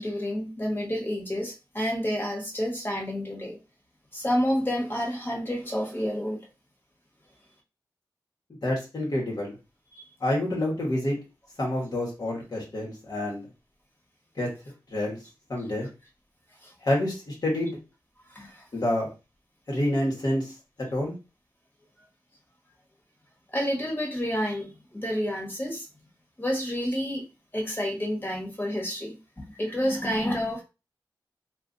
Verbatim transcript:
during the Middle Ages and they are still standing today. Some of them are hundreds of years old. That's incredible. I would love to visit some of those old castles and cathedrals someday. Have you studied the Renaissance at all? A little bit Rein- the Renaissance was really exciting time for history. It was kind of